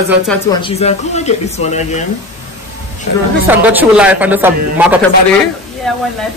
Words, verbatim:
As a tattoo, and she's like, "Can I get this one again?" Just a go through life and just a mark up your body. Yeah, one life.